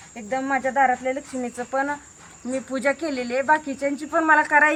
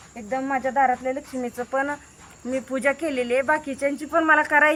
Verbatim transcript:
एकदम माझ्या दारातल्या लक्ष्मीचं पण मी पूजा केलेली आहे, बाकीच्यांची पण मला करायची